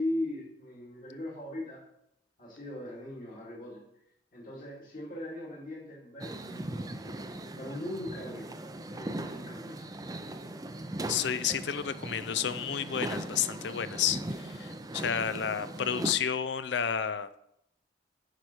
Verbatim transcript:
Sí, mi, mi película favorita ha sido desde niño Harry Potter. Entonces, siempre he tenido pendiente verla, pero nunca la he visto. Sí, sí te lo recomiendo, son muy buenas, bastante buenas. O sea, la producción, la,